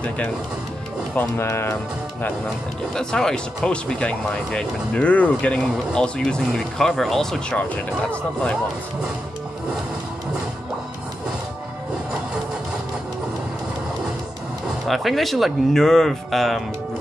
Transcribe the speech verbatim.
Again, from um, that. And that's how I was supposed to be getting my engagement. No, getting also using recover, also charge it. That's not what I want. I think they should like nerf um,